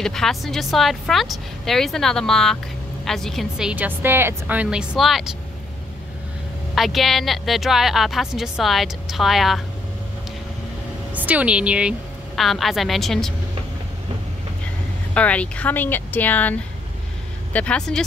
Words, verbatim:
The passenger side front, there is another mark, as you can see just there. It's only slight. Again, the dry, uh, passenger side tyre still near new, um, as I mentioned. Alrighty, coming down the passenger